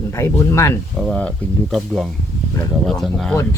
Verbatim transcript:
ไผบุญมันเพราะว่าขึ้นอยู่กับดวงแล้วก็วาสนา